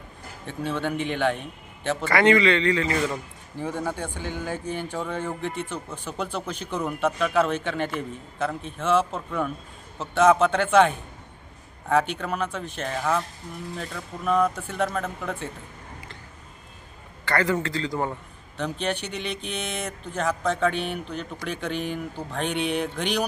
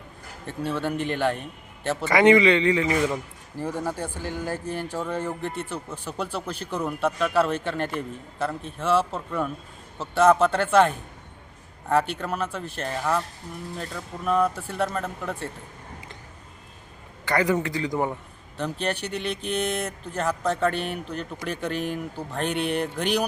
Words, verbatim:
एक निवेदन दिलेलं आहे. त्या पद्धतीने लिहिलं निवेदन निवेदनात असं लिहिलेलं आहे की यांच्यावर योग्य ती चौक सखोल चौकशी करून तात्काळ कारवाई करण्यात यावी. कारण की हा प्रकरण फक्त अपात्राचा आहे, अतिक्रमणाचा विषय आहे. हा मॅटर पूर्ण तहसीलदार मॅडमकडेच येतो. काय धमकी दिली तुम्हाला? धमकी अशी दिली की तुझे हातपाय काढीन, तुझे तुकडे करीन, तू बाहेर ये, घरी येऊन